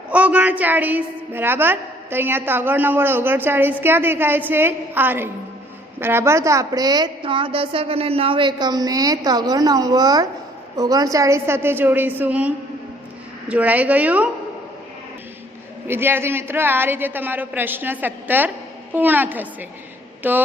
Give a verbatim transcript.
ઓગણચાળીસ બરાબર। તો અહીંયા તો આગળનો વડો ઓગણચાળીસ ક્યાં દેખાય છે? આ રહ્યું બરાબર। તો આપણે ત્રણ દશક અને નવ એકમને તો આગળનો વડ ઓગણચાળીસ સાથે જોડીશું। જોડાઈ ગયું વિદ્યાર્થી મિત્રો? આ રીતે તમારો પ્રશ્ન સત્તર પૂર્ણ થશે। તો